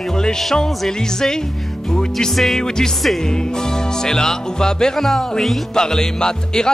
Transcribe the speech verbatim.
Sur les Champs-Élysées, où tu sais, où tu sais, c'est là où va Bernard, oui, parler maths et